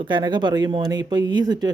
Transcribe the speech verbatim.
കനക പറയും മോനെ ഇപ്പോൾ ഈ സിറ്റുവേഷൻ